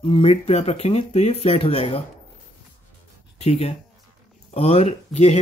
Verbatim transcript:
Mid पे आप रखेंगे तो ये फ्लैट हो जाएगा, ठीक है। और ये है